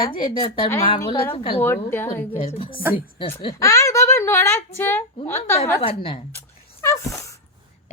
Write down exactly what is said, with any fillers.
তার মা বলেছে কাল ভোট দেওয়া হয়ে গেছে আর বাবা নড়াচ্ছে অত ব্যাপার না।